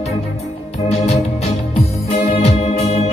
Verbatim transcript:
(no speech)